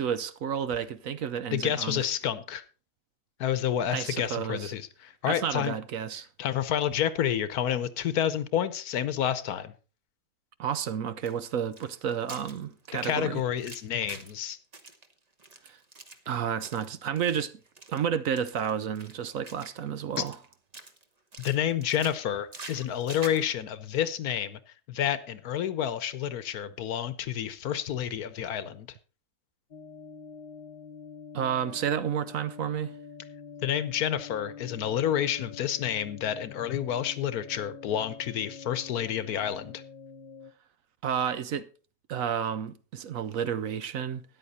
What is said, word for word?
to a squirrel that I could think of that ends The guess was a skunk. That was the that's I the suppose. guess in parentheses. All that's right, not time, a bad guess. Time for Final Jeopardy. You're coming in with two thousand points, same as last time. Awesome. Okay, what's the what's the um category? The category is names. Oh, that's not just I'm gonna just I'm gonna bid a thousand, just like last time as well. The name Jennifer is an alliteration of this name that in early Welsh literature belonged to the First Lady of the island. Um, say that one more time for me. The name Jennifer is an alliteration of this name that in early Welsh literature belonged to the First Lady of the island. Uh, is it um, is it an alliteration?